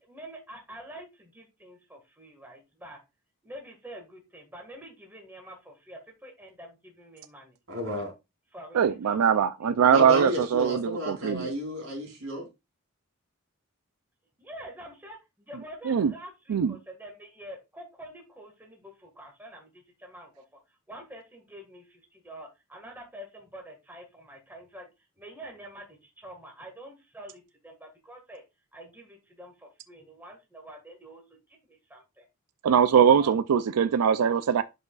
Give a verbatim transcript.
maybe I, I like to give things for free, right? But maybe it's a good thing. But maybe giving Nema for free, people end up giving me money. Oh, wow. Hey, but never. Are you are you sure? Yes, I'm sure. There was a mm. last week mm. also that me yeah, Kokoli calls any book for concern. I'm digital man for one person gave me fifty dollars, another person bought a tie for my car. It's like me yeah, Nema the chichoma. I don't sell it to them, but because I, I give it to them for free, and once in a while, then they also give me something. And I was also also to second, and I was I was said that